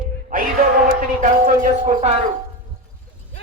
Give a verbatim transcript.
ఐదో వంతుని కన్ఫర్మ్ చేసుకుంటారు.